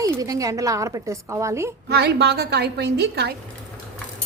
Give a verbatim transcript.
ఈ విధంగా ఎండలో ఆరబెట్టేసుకోవాలి. ఆయిల్ బాగా కాగిపోయింది. కాయ